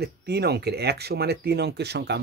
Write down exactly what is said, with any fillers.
তিন অঙ্কের একশো মানে তিন অঙ্কের সংখ্যা